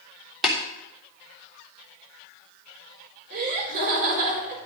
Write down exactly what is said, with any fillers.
(no speech)